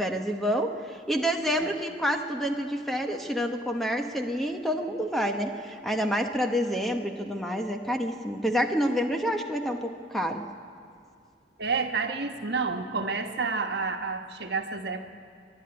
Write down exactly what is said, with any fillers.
férias e vão. E dezembro, que quase tudo entra de férias, tirando o comércio ali, todo mundo vai, né? Ainda mais para dezembro e tudo mais, é caríssimo. Apesar que novembro eu já acho que vai estar um pouco caro. É, caríssimo. Não, começa a, a chegar essas épocas